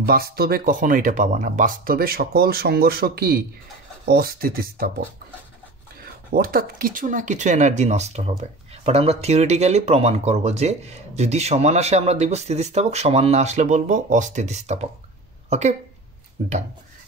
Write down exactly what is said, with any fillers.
বাস্তবে কখনো এটা পাবা না। বাস্তবে সকল সংঘর্ষ কি অস্থিতিস্থাপক, অর্থাৎ কিছু না কিছু এনার্জি নষ্ট হবে। বাট আমরা থিওরিটিক্যালি প্রমাণ করব যে যদি সমান আসে আমরা দেখব স্থিতিস্থাপক, সমান না আসলে বলবো অস্থিতিস্থাপক। ওকে, ডান।